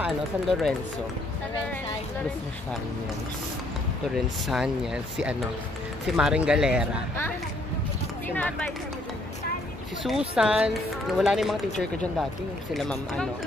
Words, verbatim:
Ano, San Lorenzo. San Lorenzo. Lorenzanian. Si ano, si Maring Galera. Ah? Si, si Susan. Wala na yung mga teacher ko dyan dati. Sila ma'am ano.